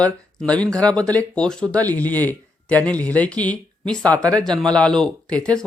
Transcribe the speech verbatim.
नवीन घराबद्दल एक पोस्ट सुद्धा लिहिली आहे. त्याने लिहिलंय की मी साताऱ्यात जन्माला आलो, तेथेच